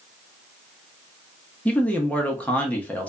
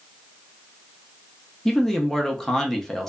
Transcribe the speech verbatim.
Even the immortal Condi fails